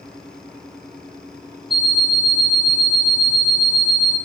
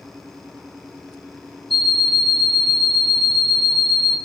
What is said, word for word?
(no speech)